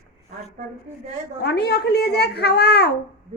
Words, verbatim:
অনি ওকে নিয়ে যায় খাওয়াও।